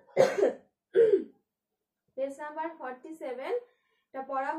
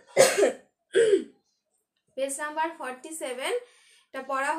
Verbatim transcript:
page number forty seven এটা পড়া